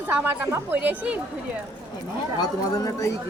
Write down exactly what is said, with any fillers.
জামা টামা পরেছি ঘুরে তোমাদের